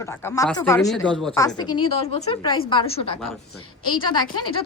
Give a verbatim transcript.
টাকা মাত্র বারোশো, পাঁচ থেকে নিয়ে দশ বছর প্রাইস বারোশো টাকা। এইটা দেখেন, এটা